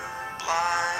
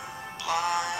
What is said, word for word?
blind.